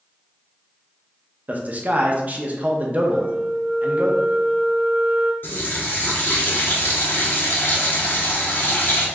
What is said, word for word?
Thus disguised, she is called the Dodel, and goes